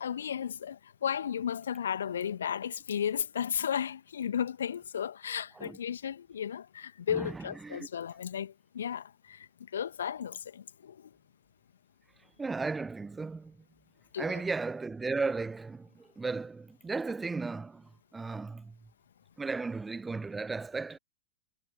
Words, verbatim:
Oh, yes. Why? You must have had a very bad experience. That's why you don't think so. But you should, you know, build the trust as well. I mean, like, yeah, girls are innocent. Yeah, I don't think so. I mean, Do yeah, th- there are like, well, that's the thing now. Uh, well, I want to really go into that aspect.